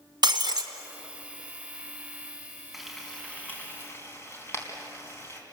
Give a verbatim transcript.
(no speech)